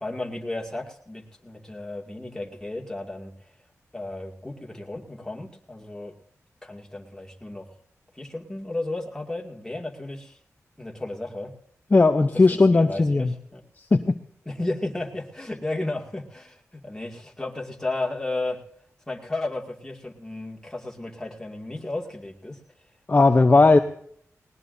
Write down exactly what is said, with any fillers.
weil man, wie du ja sagst, mit, mit äh, weniger Geld da dann äh, gut über die Runden kommt. Also kann ich dann vielleicht nur noch vier Stunden oder sowas arbeiten. Wäre natürlich eine tolle Sache. Ja, und vier Stunden dann trainieren. Ja, ja, ja, ja, genau. Ja, nee, ich glaube, dass ich da, äh, dass mein Körper für vier Stunden krasses Multitraining nicht ausgelegt ist. Ah, wer weiß.